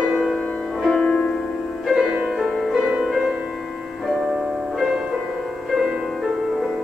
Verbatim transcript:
(no speech)